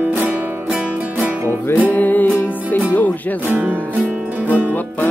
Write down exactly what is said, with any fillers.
Ó, vem, Senhor Jesus, com a tua paz.